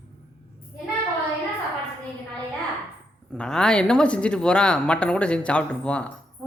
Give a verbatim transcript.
நான் என்னமோ செஞ்சுட்டு போகிறேன், மட்டன் கூட செஞ்சு சாப்பிட்டுருப்போம்.